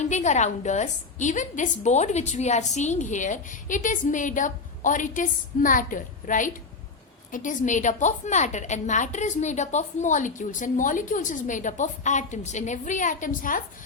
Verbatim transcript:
around us, even this board which we are seeing here, it is made up, or it is matter, right? It is made up of matter, and matter is made up of molecules, and molecules is made up of atoms, and every atoms have